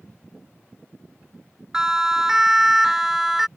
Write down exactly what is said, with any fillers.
(no speech)